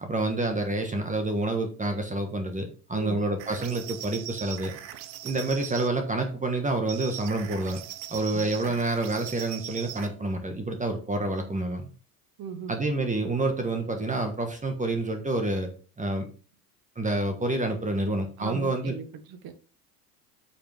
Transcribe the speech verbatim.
அப்புறம் வந்து அந்த ரேஷன் அதாவது உணவுக்காக செலவு பண்றது, அவங்கவங்களோட பசங்களுக்கு படிப்பு செலவு, இந்த மாரி செலவெல்லாம் கணக்கு பண்ணி தான் அவர் வந்து சம்பளம் போடுவாரு. அவரு எவ்வளோ நேரம் வேலை செய்றாருன்னு சொல்லிலாம் கணக்கு பண்ண மாட்டாரு. இப்படித்தான் அவர் போடுற வழக்கமே. ம்ஹ்ம். அதே மாரி இன்னொருத்தர் வந்து பார்த்தீங்கன்னா, புரொஃபஷனல் கொரியர்ன்னு சொல்லிட்டு ஒரு அ அந்த கொரியர் அனுப்புற நிறுவனம். அவங்க ஆமா வந்து கேள்விப்பட்டுருக்கேன்.